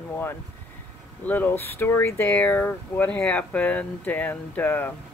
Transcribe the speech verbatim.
One little story there, what happened, and uh,